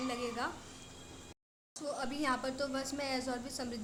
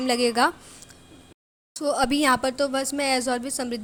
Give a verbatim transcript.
लगेगा। तो अभी यहाँ पर तो बस मैं एज ऑलवेज समृद्धि